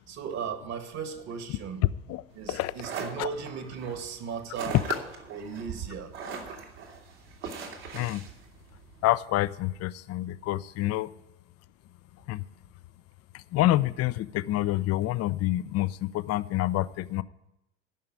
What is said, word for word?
So, uh, my first question is Is technology making us smarter or lazier? Hmm, that's quite interesting because you know hmm, one of the things with technology, or one of the most important thing about technology,